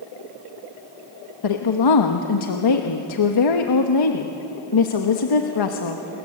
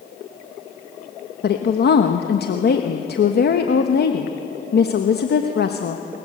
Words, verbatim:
But it belonged until lately to a very old lady, Miss Elizabeth Russell,